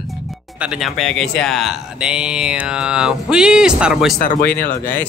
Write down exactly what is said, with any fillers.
Kita udah nyampe ya guys ya. Damn. Wih, Starboy Starboy ini loh guys.